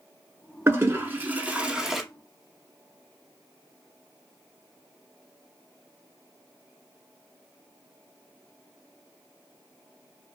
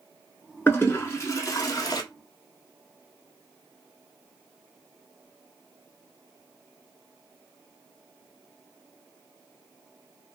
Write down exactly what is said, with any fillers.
(no speech)